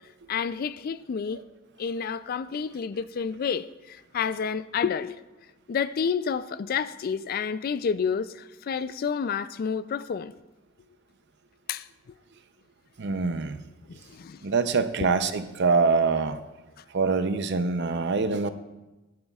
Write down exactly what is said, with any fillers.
and it hit me in a completely different way as an adult. The themes of justice and prejudice felt so much more profound. That's a classic uh, for a reason. Uh, I remember.